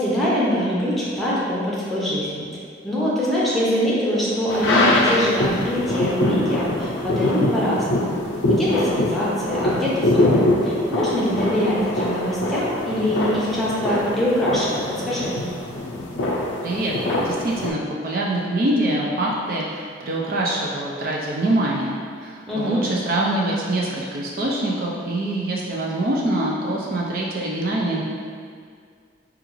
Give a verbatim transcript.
реально люблю читать о морской жизни. Но ты знаешь, я заметила, что одни и те же открытия в медиа подают по-разному. Где-то сенсация, а где-то фейк. Можно ли доверять таким новостям или их часто приукрашивают? Скажи. Привет. Действительно, в популярных медиа факты приукрашивают ради внимания. Мгм. Лучше сравнивать несколько источников и, если возможно, то смотреть оригинальные